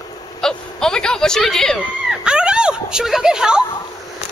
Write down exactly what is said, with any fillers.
Oh, oh my god, what should we do? I don't know! Should we go get help?